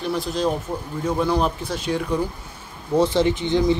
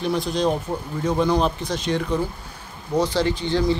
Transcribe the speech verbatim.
मैं सोचा offer video बनाऊँ आपके साथ शेयर करूँ। बहुत सारी चीज़ें मिली।